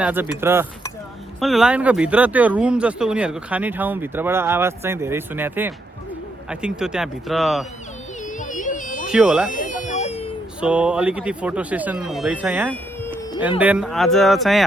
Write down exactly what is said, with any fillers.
आज भित्र मैले लाइनको भित्र त्यो रुम जस्तो उनीहरूको खाने ठाउँ भित्रबाट आवाज चाहिँ धेरै सुनेको थिएँ। आई थिङ्क त्यो त्यहाँभित्र थियो होला। सो अलिकति फोटो सेसन हुँदैछ यहाँ। एन्ड देन आज चाहिँ